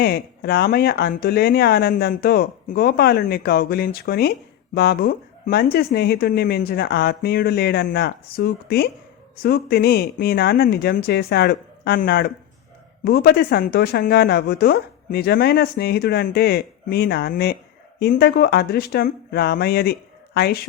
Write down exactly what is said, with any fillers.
రామయ్య అంతులేని ఆనందంతో గోపాలుణ్ణి కౌగులించుకొని, బాబు, మంచి స్నేహితుణ్ణి మించిన ఆత్మీయుడు లేడన్న సూక్తి సూక్తిని మీ నాన్న నిజం చేశాడు అన్నాడు. భూపతి సంతోషంగా నవ్వుతూ, నిజమైన స్నేహితుడంటే మీ నాన్నే. ఇంతకు అదృష్టం రామయ్యది. ఐశ్వర్య